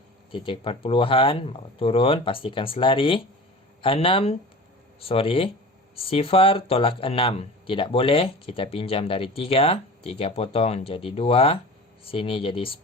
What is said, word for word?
titik empat puluhan, bawa turun, pastikan selari. enam, sorry, sifar tolak enam. Tidak boleh, kita pinjam dari tiga. tiga potong jadi dua. Sini jadi sepuluh.